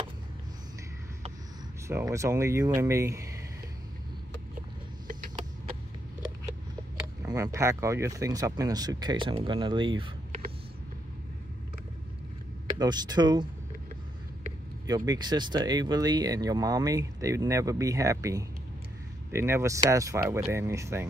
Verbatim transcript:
So it's only you and me. I'm gonna pack all your things up in a suitcase and we're gonna leave. Those two, your big sister Avery and your mommy, they would never be happy. They never satisfied with anything.